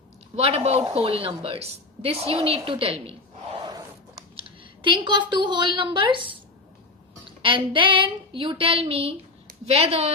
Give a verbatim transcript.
What about whole numbers? This you need to tell me. Think of two whole numbers and then you tell me whether